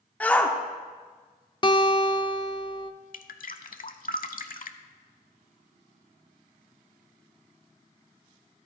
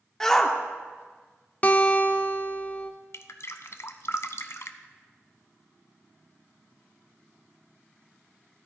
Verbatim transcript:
(no speech)